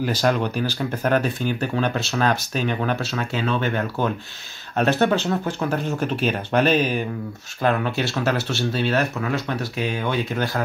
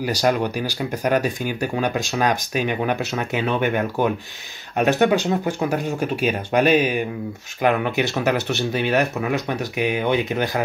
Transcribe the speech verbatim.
es algo, tienes que empezar a definirte como una persona abstemia, como una persona que no bebe alcohol. Al resto de personas puedes contarles lo que tú quieras, ¿vale? Pues claro, no quieres contarles tus intimidades, pues no les cuentes que, oye, quiero dejar